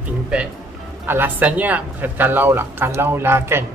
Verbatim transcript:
Impact. Alasannya kalau lah, kalau lah kan